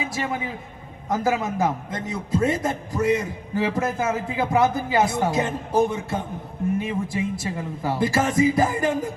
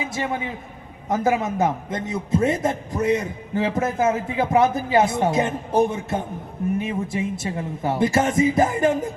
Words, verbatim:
చేయమని అందరం అందాం. When you pray that prayer, నువ్వు ఎప్పుడైతే ఆ రీతిగా ప్రార్థన చేస్తావో, you can overcome. నీవు జయించగలుగుతావు. Because he died on the